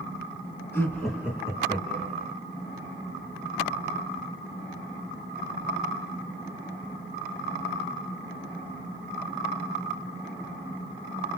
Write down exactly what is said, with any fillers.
(no speech)